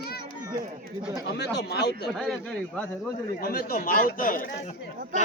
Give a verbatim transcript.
અમે તો માવતર અમે તો માવતર